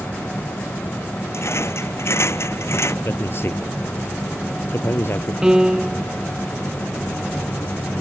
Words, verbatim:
Let me see. Kita lihat.